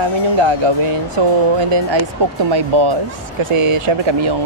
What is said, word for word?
namin yung gagawin. So, and then I spoke to my boss kasi syempre kami yung